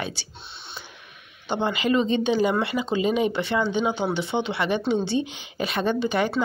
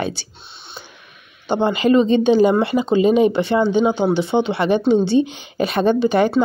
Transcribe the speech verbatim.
عادي. طبعا حلو جدا لما احنا كلنا يبقى في عندنا تنظيفات وحاجات من دي، الحاجات بتاعتنا